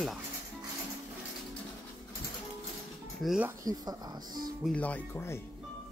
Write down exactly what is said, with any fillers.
Lucky for us, we like grey.